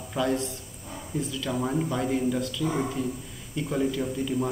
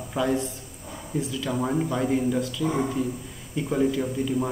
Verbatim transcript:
price is determined by the industry with the equality of the demand.